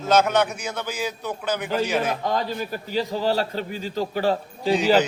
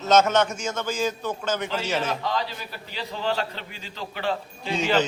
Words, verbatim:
ਲੱਖ ਲੱਖ ਦੀਆਂ ਤਾਂ ਬਈ ਇਹ ਤੋਕੜਾਂ ਵਿਕਣ ਦੀਆਂ ਨੇ। ਆ ਜਿਵੇਂ ਕੱਟੀ ਆ ਸਵਾ ਲੱਖ ਰੁਪਏ ਦੀ ਤੋਕੜ ਤੇ ਵੀ